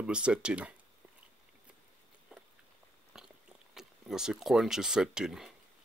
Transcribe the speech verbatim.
setting. Just a crunchy setting.